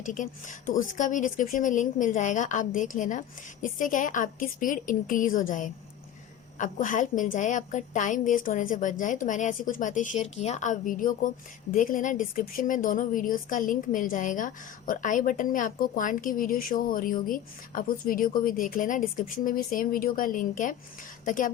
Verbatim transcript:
ठीक है। तो उसका भी डिस्क्रिप्शन में लिंक मिल जाएगा, आप देख लेना, जिससे क्या है आपकी स्पीड इंक्रीज हो जाए, आपको हेल्प मिल जाए, आपका टाइम वेस्ट होने से बच जाए। तो मैंने ऐसी कुछ बातें शेयर किया, आप वीडियो को देख लेना, डिस्क्रिप्शन में दोनों वीडियोस का लिंक मिल जाएगा और आई बटन में आपको क्वांट की वीडियो शो हो रही होगी, आप उस वीडियो को भी देख लेना, डिस्क्रिप्शन में भी सेम वीडियो का लिंक है, ताकि आप